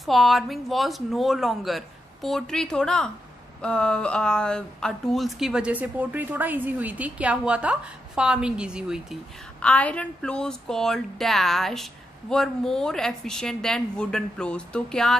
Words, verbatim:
Farming was no longer, pottery थोड़ा tools की वजह से पोट्री थोड़ा इजी हुई थी, क्या हुआ था, फार्मिंग इजी हुई थी। आयरन प्लोज कॉल्ड डैश वर मोर एफिशिएंट देन वुडन प्लोज, तो क्या